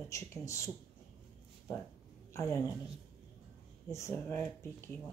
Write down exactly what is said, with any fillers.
chicken soup, but ayan yan. It's a very picky one.